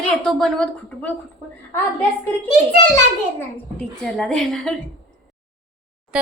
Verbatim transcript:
येतो बनवत खुटबुळ खुटबुळ अभ्यास कर की टीचरला देणार टीचरला देणार